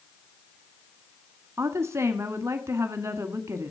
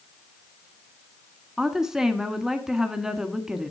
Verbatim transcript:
All the same, I would like to have another look at it.